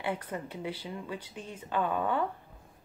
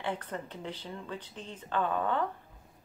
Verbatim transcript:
excellent condition, which these are.